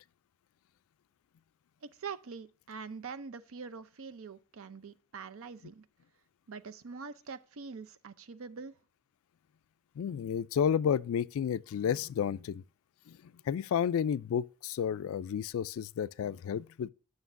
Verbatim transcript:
Exactly, and then the fear of failure can be paralyzing. But a small step feels achievable. Hmm, it's all about making it less daunting. Have you found any books or uh, resources that have helped with?